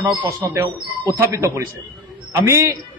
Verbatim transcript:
প্ৰশ্ন তেওঁ উত্থাপিত কৰিছে। আমি